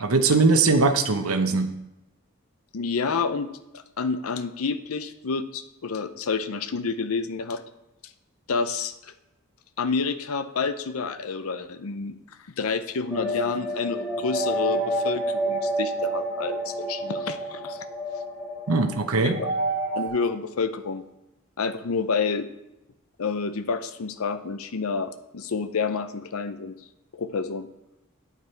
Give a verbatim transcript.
Aber wird zumindest den Wachstum bremsen. Ja, und an, angeblich wird, oder das habe ich in einer Studie gelesen gehabt, dass Amerika bald sogar, oder in dreihundert, vierhundert Jahren eine größere Bevölkerungsdichte hat als China. Hm, okay. Eine höhere Bevölkerung. Einfach nur, weil äh, die Wachstumsraten in China so dermaßen klein sind pro Person.